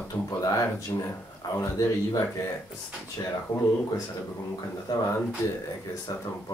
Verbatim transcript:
fatto un po' d'argine a una deriva che c'era comunque, sarebbe comunque andata avanti e che è stata un po'